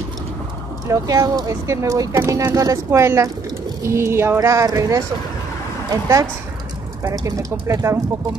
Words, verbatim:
Lo que hago es que me voy caminando a la escuela y ahora regreso en taxi para que me complete un poco más.